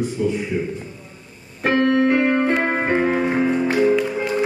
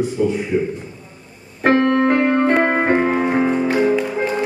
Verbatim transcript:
Spostrzegł.